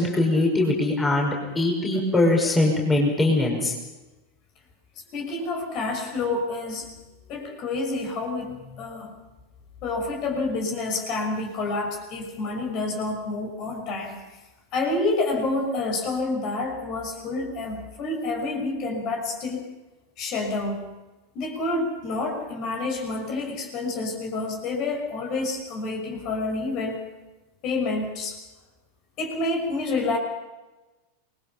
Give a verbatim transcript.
creativity and eighty percent maintenance. Speaking of cash flow, is it crazy how it, uh, profitable business can be collapsed if money does not move on time? I read about a restaurant that was full, ev- full every weekend but still shut down. They could not manage monthly expenses because they were always waiting for an event payments. It made me realize